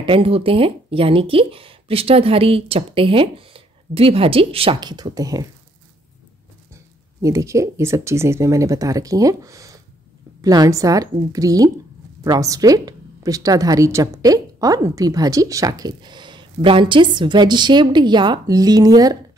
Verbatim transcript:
Flattened होते हैं यानी कि पृष्ठाधारी चपटे हैं, द्विभाजी शाखित होते हैं। ये देखिए ये सब चीजें इसमें मैंने बता रखी हैं। प्लांट्स आर ग्रीन, प्रोस्ट्रेट, पृष्ठाधारी चपटे और द्विभाजी शाखित। ब्रांचेस वेज शेप्ड या लीनियर